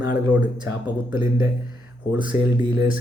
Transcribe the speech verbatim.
ആളുകളോട് ചാപ്പകുത്തലിൻ്റെ wholesale dealers